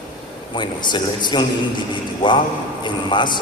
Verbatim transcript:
Bueno, selección individual en masa.